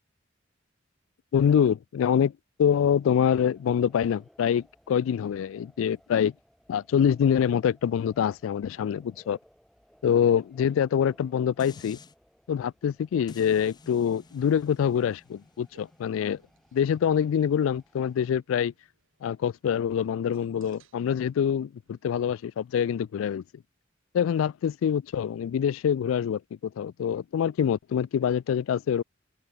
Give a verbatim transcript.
বন্ধু, মানে অনেক তো তোমার বন্ধ পাইলাম প্রায় কয়দিন হবে, এই যে প্রায় আহ, চল্লিশ দিনের মতো একটা বন্ধুতা আছে আমাদের সামনে, বুঝছো? তো যেহেতু এত বড় একটা বন্ধ পাইছি, তো ভাবতেছি কি যে একটু দূরে কোথাও ঘুরে আসি, বুঝছো? মানে দেশে তো অনেক দিনই ঘুরলাম, তোমার দেশের প্রায় আহ, কক্সবাজার বলো, বান্দরবন বলো, আমরা যেহেতু ঘুরতে ভালোবাসি সব জায়গায় কিন্তু ঘুরে ফেলছি। তো এখন ভাবতেছি, বুঝছো, মানে বিদেশে ঘুরে আসবো আর কি কোথাও। তো তোমার কি মত? তোমার কি বাজেট টাজেট আছে?